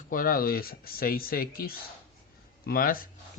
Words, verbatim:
cuadrado es seis equis más